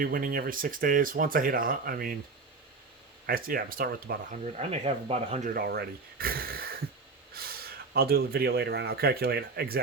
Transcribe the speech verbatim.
winning every six days. Once I hit a, I mean, I yeah, I'm start with about a hundred. I may have about a hundred already. I'll do a video later on. I'll calculate exactly.